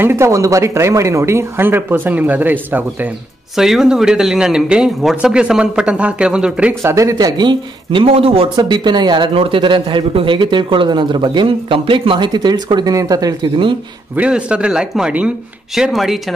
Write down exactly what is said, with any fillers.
ಖಂಡಿತ ಒಂದು ಬಾರಿ ಟ್ರೈ ಮಾಡಿ ನೋಡಿ, ಹಂಡ್ರೆಡ್ ಪರ್ಸೆಂಟ್ ನಿಮ್ಗೆ ಅದರ ಇಷ್ಟ ಆಗುತ್ತೆ. ಸೊ ಈ ಒಂದು ವಿಡಿಯೋದಲ್ಲಿ ನಾನು ನಿಮಗೆ ವಾಟ್ಸ್ಆಪ್ಗೆ ಸಂಬಂಧಪಟ್ಟಂತಹ ಕೆಲವೊಂದು ಟ್ರಿಕ್ಸ್, ಅದೇ ರೀತಿಯಾಗಿ ನಿಮ್ಮ ಒಂದು ವಾಟ್ಸ್ಆಪ್ ಡಿ ಪಿನ ಯಾರು ನೋಡ್ತಿದ್ದಾರೆ ಅಂತ ಹೇಳ್ಬಿಟ್ಟು ಹೇಗೆ ತಿಳ್ಕೊಳ್ಳೋದು ಅನ್ನೋದ್ರ ಬಗ್ಗೆ ಕಂಪ್ಲೀಟ್ ಮಾಹಿತಿ ತಿಳಿಸ್ಕೊಡಿದ್ದೀನಿ ಅಂತ ಹೇಳ್ತಿದ್ದೀನಿ. ವಿಡಿಯೋ ಇಷ್ಟ ಆದ್ರೆ ಲೈಕ್ ಮಾಡಿ, ಶೇರ್ ಮಾಡಿ.